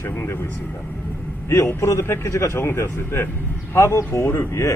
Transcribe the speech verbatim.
제공되고 있습니다. 이 오프로드 패키지가 적용되었을 때 하부 보호를 위해